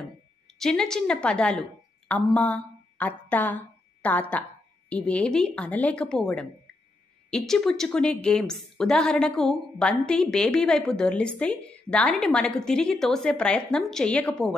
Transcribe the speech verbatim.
చిన్న చిన్న పదాలు అమ్మ, అత్త, తాత ఇవేవి అనలేకపోవడం. ఇచ్చిపుచ్చుకునే గేమ్స్, ఉదాహరణకు బంతి బేబీ వైపు దొర్లిస్తే దానిని మనకు తిరిగి తోసే ప్రయత్నం చెయ్యకపోవడం.